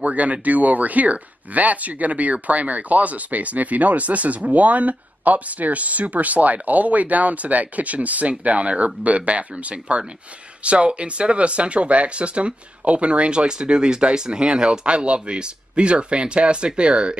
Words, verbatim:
we're going to do over here. That's going to be your primary closet space. And if you notice, this is one upstairs super slide all the way down to that kitchen sink down there, or bathroom sink, pardon me. So instead of a central vac system, Open Range likes to do these Dyson handhelds. I love these. These are fantastic. They are